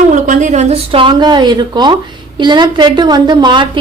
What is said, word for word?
உங்களுக்கு வந்து இது வந்து ஸ்ட்ராங்கா இருக்கும். இல்லைன்னா த்ரெட் வந்து மாட்டி